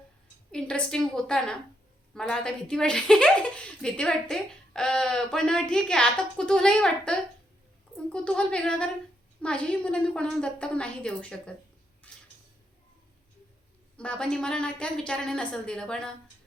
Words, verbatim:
Interesting होता ना, मला आता भीती वाटते भीती वाटते पण ठीक आहे. आता कुतूहलही वाटतं, कुतूहल वेगळं, कारण माझीही मुलं मी कोणाला दत्तक नाही देऊ शकत. बाबांनी मला ना त्याच विचाराने नसेल दिलं, पण